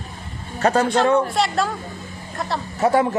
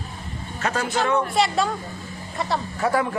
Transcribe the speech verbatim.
खत्म करो, एकदम खत्म खत्म करो।